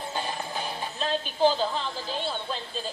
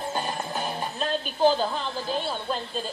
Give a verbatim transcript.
Night before the holiday on Wednesday the